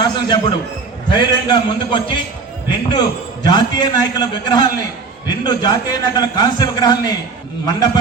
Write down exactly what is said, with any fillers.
శాసనసభ్యుడు ధైర్యంగా ముందుకొచ్చి రెండు జాతీయ నాయకుల విగ్రహాల్ని రెండు జాతీయ నాయకుల కాంస్య విగ్రహాల్ని మండప